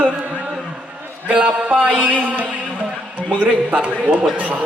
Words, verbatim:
กลับไปมึงเร่งตัดหัวหมดขา